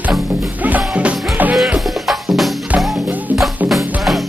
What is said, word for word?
Come on, come on.